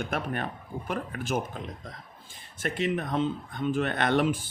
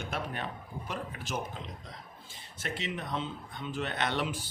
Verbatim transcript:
अपने आप ऊपर एब्जॉर्ब कर लेता है। सेकंड हम हम जो है एलम्स